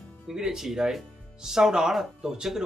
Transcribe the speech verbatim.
những cái địa chỉ đấy. Sau đó là tổ chức cái